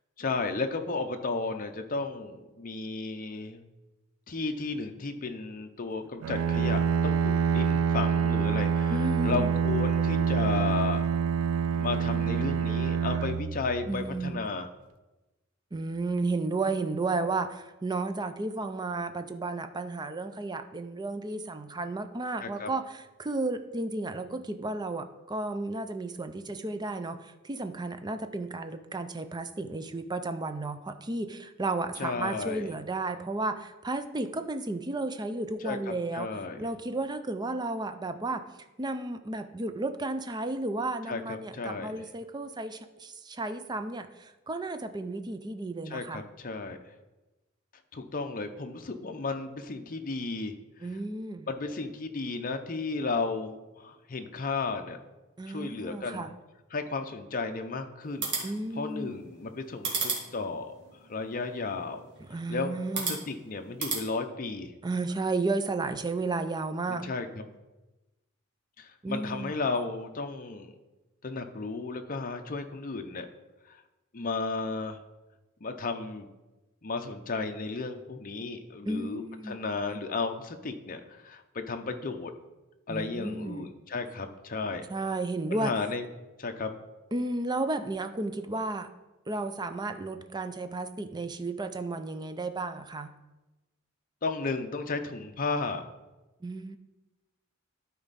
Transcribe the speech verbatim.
ใช่ แล้วก็พวก อบต. เนี่ย จะต้องมีที่ที่หนึ่งที่เป็นตัวกำจัดขยะ ต้องขุดดินฝังหรืออะไร อืเราคม วรที่จะมาทำในเรื่องนี้ เอาไปวิจัย อืไปพัฒนม า อืม เห็นด้วย ๆ ว่าเนาะ จากที่ฟังมาปัจจุบันน่ะ ปัญหาเรื่องขยะเป็นเรื่องที่สำคัญมาก ๆ แล้วกใช่ครับ ็คือจริง ๆ อะ เราก็คิดว่าเราอะก็น่าจะมีส่วนที่จะช่วยได้เนาะ ที่สำคัญอะน่าจะเป็นการลดการใช้พลาสติกในชีวิตประจำวันเนาะ เพราะที่เราอะใชสามารถช่วยเหลือ่ ได้ เพราะว่าพลาสติกก็เป็นสิ่งที่เราใช้อยู่ทุกวันแลใช่ครับ ้ใชว เรา่ คิดว่าถ้าเกิดว่าเราอะแบบว่านำ แบบหยุดลดการใช้ หรือว่านำมใช่คราับ เนี่ยใชกลับมารีไ่ ซเคิลไซซ์ ช ใช้ซ้ำเนี่ย ก็น่าจะเป็นวิธีที่ดีเลยนะคใช่ครัะ บ ใช่ ถูกต้องเลย ผมรู้สึกว่ามันเป็นสิ่งที่ดี อืม มันเป็นสิ่งที่ดีนะที่เราเห็นค่าเนี่ย อา ช่วยเหลือกัน ค่ะ ให้ความสนใจเนี่ยมากขึ้น อืเพราะ หนึ่ง ม มันไปส่งผลต่อระยะยาว อแล้วพลาสา ติกเนี่ยมันอยู่เป็น ร้อย ปี อา ใช่ ย่อยสลายใช้เวลายาวมอือ าก ใช่ครับ อืมันทำให้ม เราต้องตระหนักรู้ แล้วก็หา ช่วยคนอื่นเนี่ย มา มาทำ มาสนใจในเรื่องพวกนี้ หอรืือพัฒนา หรือม เอาพลาสติกเนี่ยไปทำประโยชน์ออะืไรอย่างอื่น ม ใช่ครับ ใช่ ใช่ เห็นด้วย ปัญหาใน ใช่ครับ อืม แล้วแบบเนี้ยคุณคิดว่า เราสามารถลดการใช้พลาสติกในชีวิตประจำวันยังไงได้บ้างอะคะ? ต้อง หนึ่ง ต้องใช้ถุงผ้า อืม